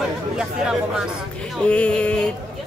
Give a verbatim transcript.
y hacer algo más. Eh,